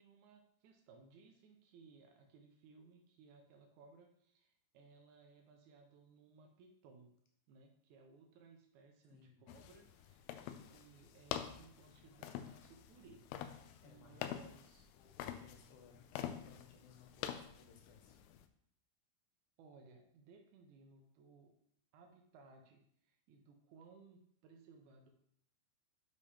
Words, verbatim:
uma questão. Dizem que aquele filme, que aquela cobra, ela é baseado numa piton, né? Que é outra espécie, né, de cobra. E é, não posso dizer uma sucurita. É mais ou a mesma coisa. Olha, dependendo do habitat e do quão preservado